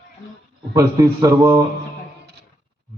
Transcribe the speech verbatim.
उपस्थित सर्व